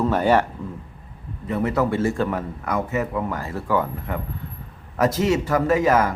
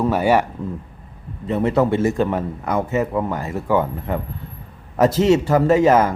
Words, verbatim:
ตรงไหนอ่ะยังไม่ต้องไปลึกกับมันเอาแค่ความหมายซะก่อนนะครับอาชีพทำได้อย่าง